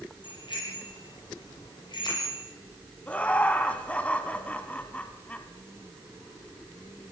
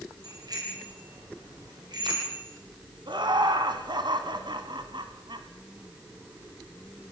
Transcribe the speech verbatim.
(no speech)